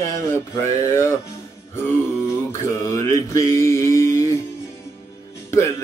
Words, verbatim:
And a prayer, who could it be? But